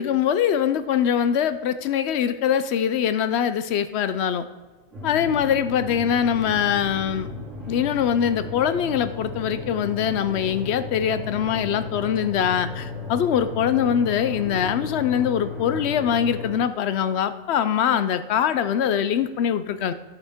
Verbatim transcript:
இருக்கும்போது இது வந்து கொஞ்சம் வந்து பிரச்சனைகள் இருக்க தான் செய்யுது, என்னதான் இது சேஃபா இருந்தாலும். அதே மாதிரி பார்த்தீங்கன்னா, நம்ம இன்னொன்னு வந்து இந்த குழந்தைங்கள பொறுத்தவரைக்கும் வந்து நம்ம எங்கேயாவது தெரியாத்தனமா எல்லாம் தொறந்து இந்த அதுவும் ஒரு குழந்தை வந்து இந்த Amazonலேருந்து ஒரு பொருளையே வாங்கியிருக்குதுன்னா பாருங்க, அவங்க அப்பா, அம்மா அந்த கார்ட வந்து அதில லிங்க் பண்ணி விட்டுருக்காங்க.